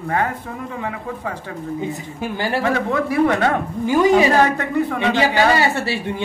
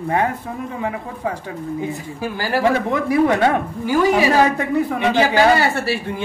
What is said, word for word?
मैं सोनू तो मैंने खुद फर्स्ट टाइम सुनी है। मैंने मतलब बहुत न्यू है ना, न्यू ही है, आज तक नहीं सुना था। इंडिया पहला ऐसा देश दुनिया